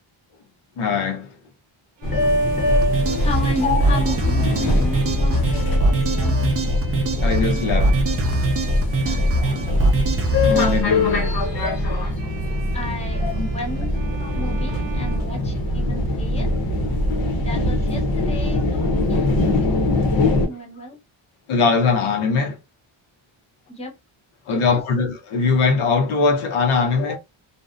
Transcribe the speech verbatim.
Hai. I just left. What did you do? I went movie and watched even Alien. That was yesterday. Went well. That is an anime. Yep. Uh, the opposite- You went out to watch an anime.